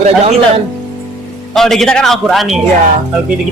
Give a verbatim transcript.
Udah jalan. Oh, udah kita kan Al-Qur'an nih. Iya. Oke,